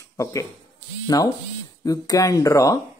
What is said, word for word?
Okay. Now you can draw